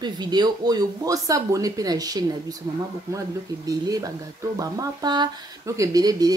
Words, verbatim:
vidéo oyo bo s'abonner pe na chaîne na biso maman beaucoup na biloko ebele ba gâteau ba mapa donc ebele ebele